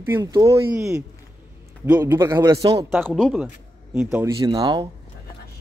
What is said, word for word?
Pintou e... Du dupla carburação? Tá com dupla? Então, original.